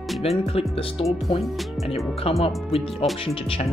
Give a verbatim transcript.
You then click the store point and it will come up with the option to change